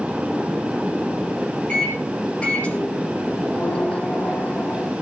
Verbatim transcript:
(no speech)